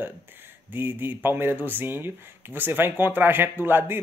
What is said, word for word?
de, de Palmeira dos Índios, que você vai encontrar a gente do lado direito.